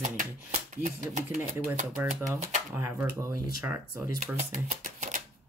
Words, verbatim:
You can be connected with a Virgo or have Virgo in your chart. So this person